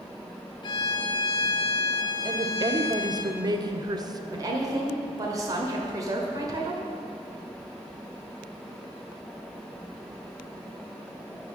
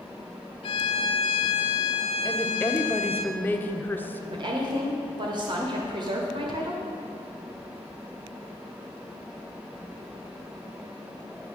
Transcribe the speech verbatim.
And if anybody's been making her... Would anything but a son have preserved my title?